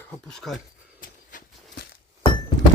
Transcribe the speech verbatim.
Опускай.